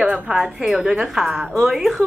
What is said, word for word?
แบบพาเทลด้วยนะคะเอ้ยคือ